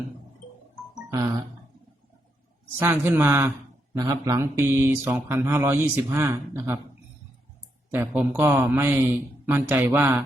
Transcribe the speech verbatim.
สร้างขึ้นมานะครับหลังปีสองพันห้าร้อยยี่สิบห้านะครับแต่ผมก็ไม่มั่นใจว่า